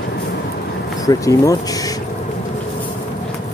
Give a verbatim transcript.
Pretty much.